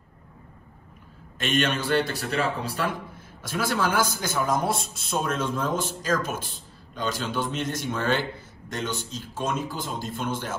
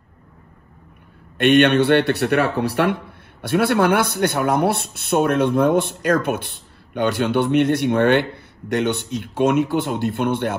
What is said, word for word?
Hey amigos de TechCetera, ¿cómo están? Hace unas semanas les hablamos sobre los nuevos AirPods, la versión dos mil diecinueve de los icónicos audífonos de Apple.